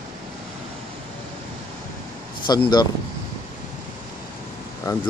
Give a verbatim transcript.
Thunder and